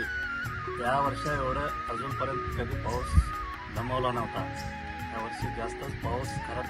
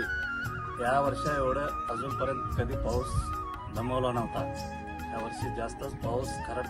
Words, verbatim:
या वर्षा एवढं अजूनपर्यंत कधी पाऊस दमवला नव्हता. यावर्षी जास्तच पाऊस खराब